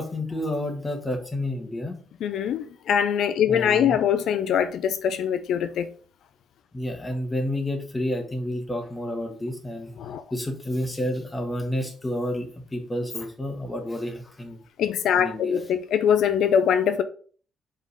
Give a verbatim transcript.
Into about the corruption in India. Mm-hmm. And even I have And also enjoyed the discussion with you, Ritik. yeah, and when we get free, I think we'll talk more about this, and we should we share awareness to our peoples also about what is happening in Exactly, India. Ritik. It was indeed a wonderful